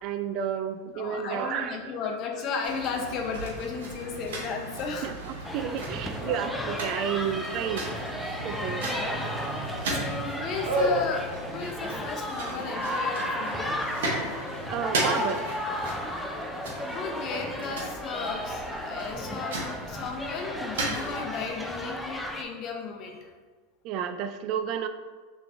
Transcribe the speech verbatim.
And um, No, even I don't know the much about that, so I will ask you about that question. You say the answer. okay, you ask me. Okay, I'll try to tell you. So, who is the who is the first normal emperor of India? Uh, Babur. So, who gave the uh, uh, some someone who died during Quit India movement? Yeah, the slogan of